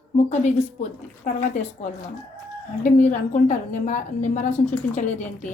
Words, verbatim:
ముక్క బిగుసిపోద్ది, తర్వాత వేసుకోవాలి మనం. అంటే మీరు అనుకుంటారు నిమ్మ నిమ్మరసం చూపించలేదు ఏంటి